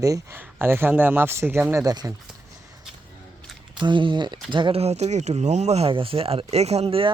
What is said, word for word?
দিই আর এখান থেকে মাপছি কেমনে দেখেন, জায়গাটা হয়তো কি একটু লম্বা হয়ে গেছে আর এখান দিয়ে